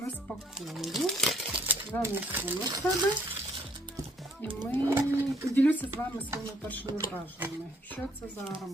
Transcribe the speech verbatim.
розпакую, занесу на себе. І ми поділюся з вами своїми першими враженнями. Що це за аромат?